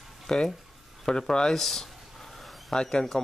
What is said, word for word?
Okay, for the price I can